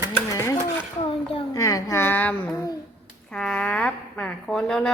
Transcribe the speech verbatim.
ใช่ไหมอ่าทำครับมาคนเร็วๆ